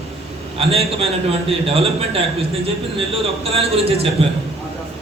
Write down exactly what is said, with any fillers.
అనేకమైనటువంటి development activities. నేను చెప్పిన నెల్లూరు ఒక్కదాని గురించే చెప్పాను.